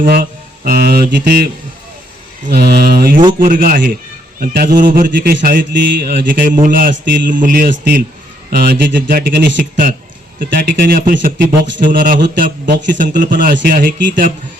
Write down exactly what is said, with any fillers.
किंवा जिथे युवक वर्ग आहे आणि त्याचबरोबर जे काही शाळेतली जे काही मुलं असतील मुली असतील जे ज्या ठिकाणी शिकतात तर त्या ठिकाणी आपण शक्ती बॉक्स ठेवणार आहोत. त्या बॉक्सची संकल्पना अशी आहे की त्या